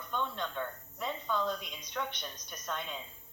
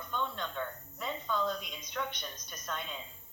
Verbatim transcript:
phone number, then follow the instructions to sign in.